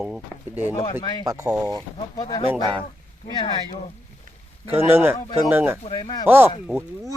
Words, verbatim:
ของพี่เดนน้ำพริกปลาคอแมงดาเครื่องนึงอ่ะเครื่องนึงอ่ะโอ้